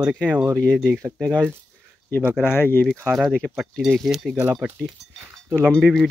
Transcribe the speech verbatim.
देखें। और ये देख सकते हैं गाइस, ये बकरा है, ये भी खा रहा है। देखिए पट्टी, देखिए गला पट्टी। तो लंबी वीडियो